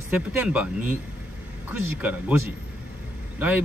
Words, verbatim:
セプテンバーにくじからごじライブ